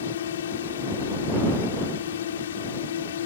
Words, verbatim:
(no speech)